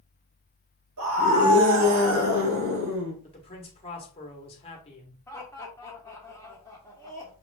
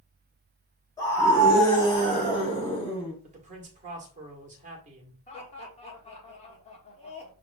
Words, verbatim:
But the Prince Prospero was happy.